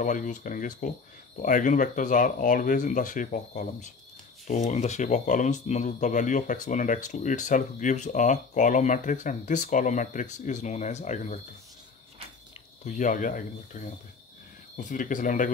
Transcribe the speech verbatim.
बार use करेंगे इसको। तो eigen vectors are always in the shape of columns. तो in the shape of columns मतलब the value of x one and x to itself gives a column matrix and this column matrix is known as eigen vector. तो ये आ गया eigen vector यहाँ पे। उसी तरीके से लैम्डा